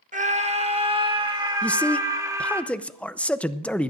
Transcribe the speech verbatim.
You see, politics are such a dirty